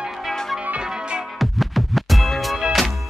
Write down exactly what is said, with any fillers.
(no speech)